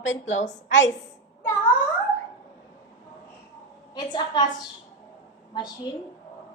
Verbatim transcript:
Open, close. Eyes. No. It's a cash machine.